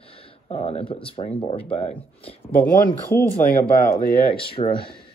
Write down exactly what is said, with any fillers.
Uh, and then put the spring bars back. But one cool thing about the extra